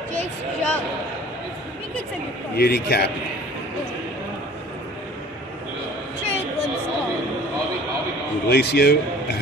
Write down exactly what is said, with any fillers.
Jake's Joe. He could send your card. Beauty Cappy. Trade Lips Cole. Iglesia.